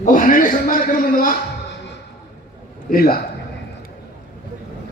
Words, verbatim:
ಅವು ಹನ್ನೆರಡನೇ ಶತಮಾನಕ್ಕೆ ಬಂದವಾ? ಇಲ್ಲ.